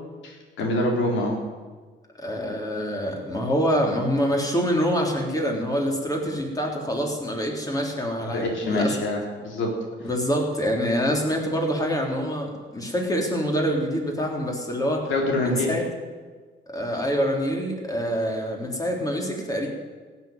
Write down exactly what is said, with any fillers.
كان بيدرب روما اه. آه، ما هو ما هم مشوه من روما عشان كده، ان هو الاستراتيجي بتاعته خلاص ما بقتش ماشيه مع اللعيبه مبقتش للاسف. ماشية بالظبط. بالظبط، يعني انا سمعت برضو حاجه عن هما، مش فاكر اسم المدرب الجديد بتاعهم، بس اللي هو كلاوديو من رانييري. ساعه آه ايوه رانيري، آه من ساعه ما مسك تقريبا